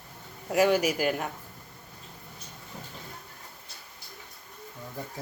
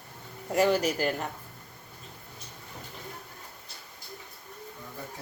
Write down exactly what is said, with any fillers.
Lagay mo dito yan, ha?